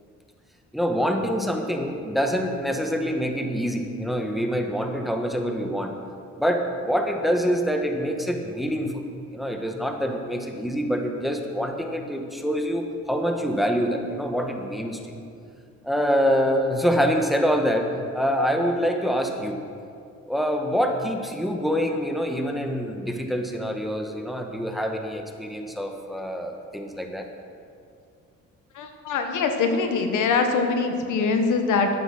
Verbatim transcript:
You know, wanting something doesn't necessarily make it easy. You know, we might want it how much ever we want, but what it does is that it makes it meaningful. You know, it is not that it makes it easy, but it just wanting it, it shows you how much you value that, you know, what it means to you. Uh, so having said all that, uh, I would like to ask you, uh, what keeps you going, you know, even in difficult scenarios? You know, do you have any experience of uh, things like that? Uh, yes, definitely. There are so many experiences that